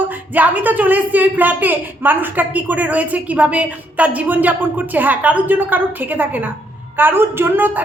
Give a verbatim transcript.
যে আমি তো চলে এসেছি ওই ফ্ল্যাটে, মানুষটা কী করে রয়েছে, কিভাবে তার জীবনযাপন করছে। হ্যাঁ, কারোর জন্য কারোর ঠেকে থাকে না, কারোর জন্য